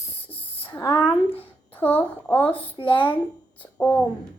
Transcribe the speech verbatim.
San toh os lent om.